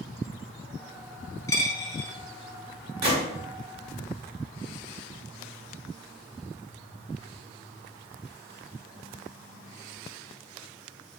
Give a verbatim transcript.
(no speech)